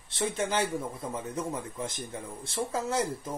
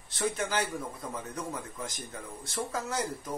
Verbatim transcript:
そういった内部のことまでどこまで詳しいんだろう。そう考えると